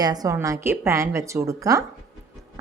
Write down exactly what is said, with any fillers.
Gas ഓണാക്കി pan വെച്ച് കൊടുക്കാം.